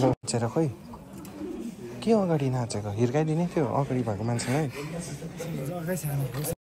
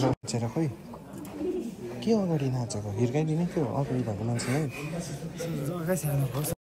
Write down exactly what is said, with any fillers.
नाचेर खोइ के अगाडि नाचेको हिर्काइदिने थियो अगाडि भएको मान्छे है।